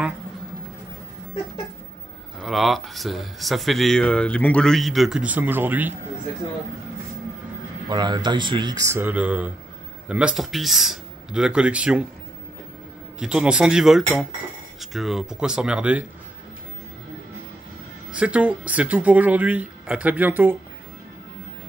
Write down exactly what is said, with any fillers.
Voilà, ça fait les, euh, les mongoloïdes que nous sommes aujourd'hui. Exactement. Voilà, Darius E X, le, le masterpiece de la collection, qui tourne en cent dix volts. Hein, parce que euh, pourquoi s'emmerder? C'est tout, c'est tout pour aujourd'hui. À très bientôt.